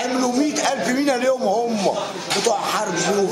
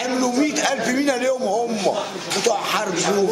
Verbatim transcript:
عملوا مئة ألف مينا ليهم هم بتوع حرب.